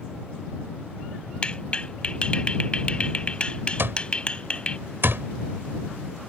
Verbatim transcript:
(no speech)